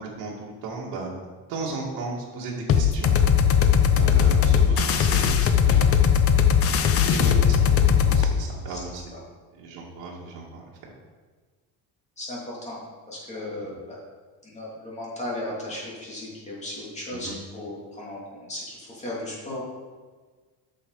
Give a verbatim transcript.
Complètement tout le temps, bah, de temps en temps, se poser des questions, heu, ça fait avancer et j'encourage les gens à le faire. C'est important parce que bah, no- le mental est rattaché au physique. Il y a aussi autre chose qu'il faut prendre en compte, c'est qu'il faut faire du sport